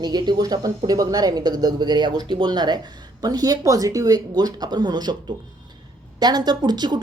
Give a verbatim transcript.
Negative गोष्ट आपण पुढे बघणार आहे, मी दगदग वगैरे या गोष्टी बोलणार आहे, पण ही एक पॉझिटिव्ह एक गोष्ट आपण म्हणू शकतो. त्यानंतर पुढची कुठली